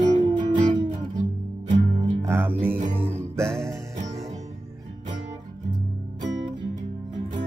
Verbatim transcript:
I mean bad.